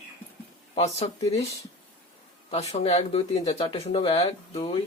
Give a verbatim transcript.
পাঁচ সাত তিরিশ, তার সঙ্গে এক দুই তিন চার চারটে শূন্য হবে এক দুই